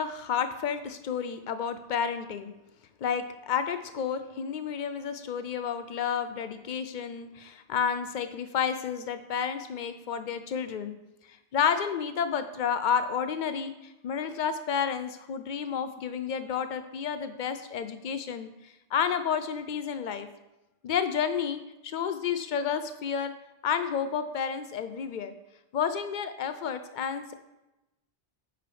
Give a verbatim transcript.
A heartfelt story about parenting. Like at its core, Hindi medium is a story about love, dedication, and sacrifices that parents make for their children. Raj and Meeta Batra are ordinary middle class parents who dream of giving their daughter Pia the best education and opportunities in life. Their journey shows the struggles, fear, and hope of parents everywhere. Watching their efforts and